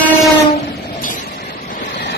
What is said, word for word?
(no speech)